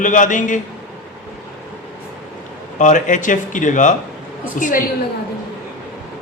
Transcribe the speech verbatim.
लगा देंगे और एच एफ की जगह उसकी वैल्यू लगा देंगे।